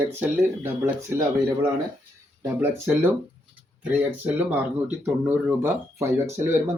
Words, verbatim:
X L double X L available ആണ്. Double X എല്ലും three X എല്ലും അറുന്നൂറ്റി തൊണ്ണൂറ് രൂപ. ഫൈവ് എക്സ് എൽ വരുമ്പോൾ